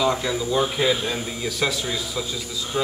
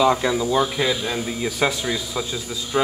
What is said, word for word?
and the workhead and the accessories such as the strip.